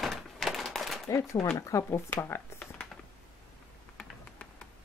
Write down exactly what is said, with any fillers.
It tore in a couple spots.